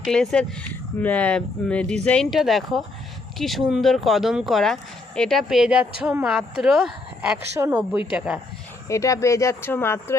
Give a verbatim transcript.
নেকলেসের ডিজাইনটা দেখো কি সুন্দর কদম করা। এটা পেয়ে যাচ্ছ মাত্র একশো নব্বই টাকা। এটা পেয়ে যাচ্ছ মাত্র